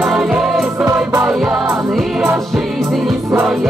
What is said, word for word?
Своей свой баян и о жизни своей.